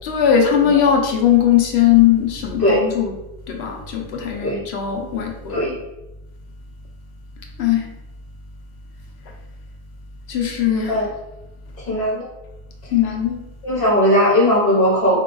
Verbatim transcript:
对，他们要提供工签什么帮助， 对, 对吧？就不太愿意招外国人。哎，就是挺难的，挺难的。又想回家，又想回国考。